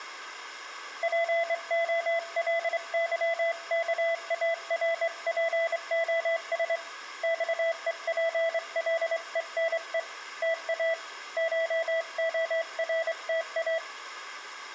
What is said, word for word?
(no speech)